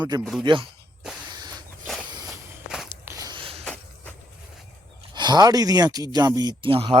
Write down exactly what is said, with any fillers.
ਚਿੰਬੜੂ ਜਿਹਾ ਹਾੜੀ ਦੀਆਂ ਚੀਜ਼ਾਂ ਬੀਤੀਆਂ।